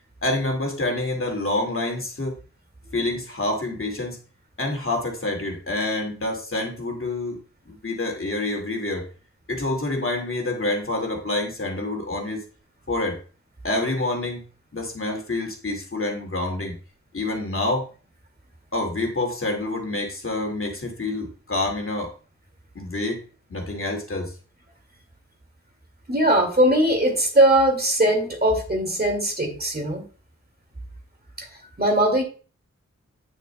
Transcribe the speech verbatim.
I remember standing in the long lines, uh, feeling half impatient and half excited, and the scent would uh, be the air everywhere. It also reminded me the grandfather applying sandalwood on his forehead. Every morning, the smell feels peaceful and grounding. Even now, a whiff of sandalwood makes uh, makes me feel calm in a way nothing else does. Yeah, for me, it's the scent of incense sticks, you know. My mother